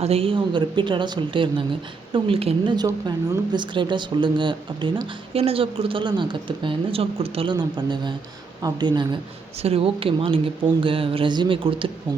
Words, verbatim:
அதையே அவங்க ரிப்பீட்டடாக சொல்லிட்டே இருந்தாங்க. இல்லை உங்களுக்கு என்ன ஜாப் வேணும்னு ப்ரிஸ்கிரைப்டாக சொல்லுங்கள் அப்படின்னா, என்ன ஜாப் கொடுத்தாலும் நான் கற்றுப்பேன், என்ன ஜாப் கொடுத்தாலும் நான் பண்ணுவேன் அப்படின்னாங்க. சரி ஓகேம்மா நீங்கள் போங்க, ரெஸ்யூமே கொடுத்துட்டு போங்க